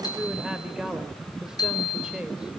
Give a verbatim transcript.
through an abbey gallery, the stones a chase,